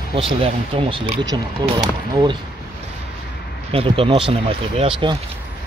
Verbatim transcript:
Posso ler um tromo, se lhe deixo uma cola lá na hora. Dentro que a nossa nem mais T V S cá.